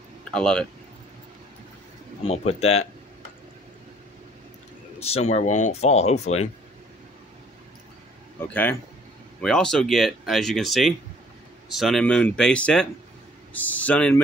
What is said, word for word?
I love it. I'm going to put that somewhere where it won't fall, hopefully. Okay. We also get, as you can see, Sun and Moon base set, Sun and Moon